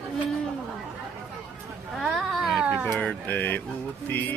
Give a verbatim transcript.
Mm. Ah. Happy birthday, Uti.